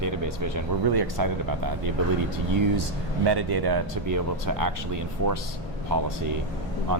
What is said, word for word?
database vision. We're really excited about that, the ability to use metadata to be able to actually enforce policy on